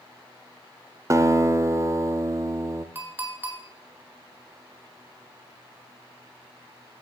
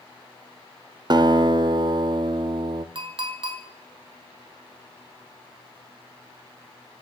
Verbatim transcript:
(no speech)